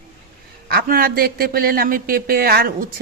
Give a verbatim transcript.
আপনারা দেখতে পেলেন আমি পেঁপে আর উচ্ছে